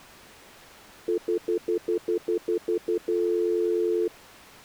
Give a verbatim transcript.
(no speech)